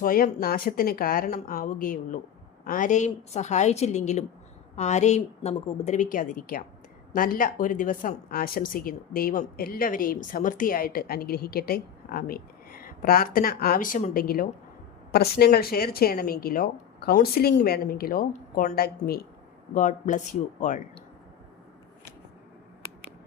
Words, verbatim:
സ്വയം നാശത്തിന് കാരണം ആവുകയുള്ളൂ. ആരെയും സഹായിച്ചില്ലെങ്കിലും ആരെയും നമുക്ക് ഉപദ്രവിക്കാതിരിക്കാം. നല്ല ഒരു ദിവസം ആശംസിക്കുന്നു. ദൈവം എല്ലാവരെയും സമൃദ്ധിയായിട്ട് അനുഗ്രഹിക്കട്ടെ. ആമേൻ. പ്രാർത്ഥന ആവശ്യമുണ്ടെങ്കിലോ പ്രശ്നങ്ങൾ share ചെയ്യണമെങ്കിലോ counselling വേണമെങ്കിലോ contact me. God bless you all.